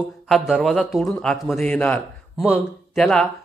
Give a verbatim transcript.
हा दरवाजा तोडून आतमध्ये येणार. मग त्याला